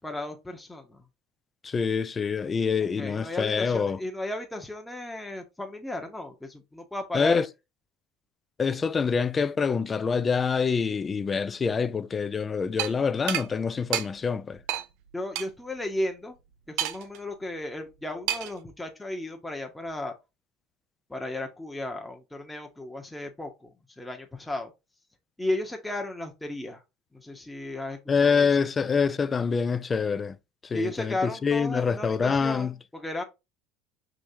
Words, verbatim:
para dos personas. Sí, sí, y, y okay, no, no es feo. Y no hay habitaciones familiares, ¿no? Que uno pueda pagar. Es, eso tendrían que preguntarlo allá y, y ver si hay, porque yo, yo la verdad no tengo esa información, pues. Yo, yo estuve leyendo, que fue más o menos lo que el, ya uno de los muchachos ha ido para allá, para, para Yaracuya, a un torneo que hubo hace poco, o sea, el año pasado. Y ellos se quedaron en la hostería. No sé si has escuchado ese, eso. Ese también es chévere. Sí, ellos se quedaron piscina, restaurante. Porque era